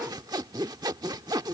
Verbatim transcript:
(no speech)